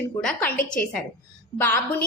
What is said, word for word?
కూడా కండక్ట్ చేశారు. బాబుని